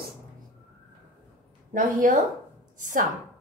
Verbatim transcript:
Now here sum.